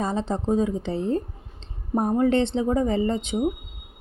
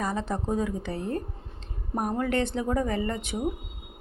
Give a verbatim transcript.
చాలా తక్కువ దొరుకుతాయి. మామూలు డేస్లో కూడా వెళ్ళొచ్చు.